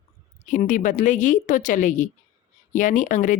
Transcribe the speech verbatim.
हिंदी बदलेगी तो चलेगी, यानी अंग्रेजी